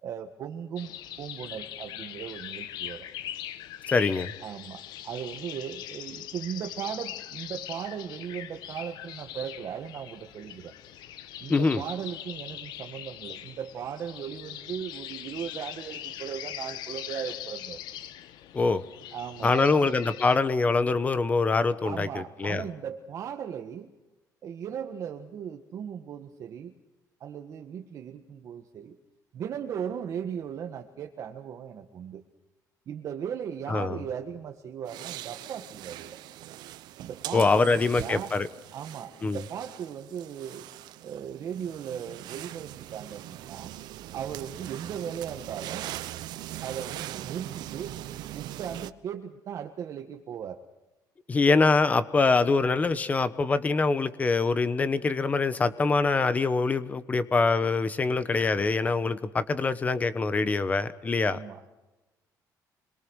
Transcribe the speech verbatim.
அ பொங்கும் பூம்புனல் அப்படிங்கிற ஒரு நிகழ்ச்சி வரும். சரிங்க. ஆமா. அது வந்து இப்ப இந்த பாடல் இந்த பாடல் வெளிவந்த காலத்துல நான் பிறக்கல. அத நான் உங்கட்ட சொல்லிக்கிறேன். இந்த ம்ஹ்ம். பாடலுக்கும் எனக்கும் சம்மந்தம் இல்ல. இந்த பாடல் வெளிவந்து ஒரு இருபது ஆண்டுகளுக்கு பிறகு தான் நான் குழந்தையாக பிறந்தேன். ஓ! ஆமா. ஆனாலும் உங்களுக்கு அந்த பாடல் நீங்க வளர்ந்து வரும்போது ரொம்ப ஒரு ஆர்வத்த ஆமா. உண்டாக்கியிருக்கு ஆனா இல்லையா? இந்த பாடலை இரவுல வந்து தூங்கும்போது சரி, அல்லது வீட்ல இருக்கும்போது சரி, தினந்தோறும் ரேடியோல நான் கேட்ட அனுபவம் எனக்கு உண்டு. இந்த வேலைய ஆ. யாரு அதிகமா செய்வார்ன்னா, எங்க அப்பா செய்வாரு இத. இந்த ஓ! பாட்டு அவரு அதிகமா வந்தா கேட்பாரு. ஆமா. இந்த ம். பாட்டு வந்து அ ரேடியோல ஒளிபரப்பிட்டாங்க அப்படின்னா, அவர் வந்து எந்த வேலையா இருந்தாலும், அத வந்து நிறுத்திட்டு, உட்கார்ந்து கேட்டுட்டு தான் அடுத்த வேலைக்கே போவாரு. ஏன்னா, அப்ப அது ஒரு நல்ல விஷயம். அப்ப பார்த்தீங்கன்னா, உங்களுக்கு ஒரு இந்த இன்னைக்கு இருக்கிற மாரி சத்தமான அதிக ஒலிபரப்பக்கூடிய ப விஷயங்களும் கிடையாது. ஏன்னா, உங்களுக்கு பக்கத்துல வச்சு தான் கேட்கணும் ரேடியோவ இல்லையா? ஆமா.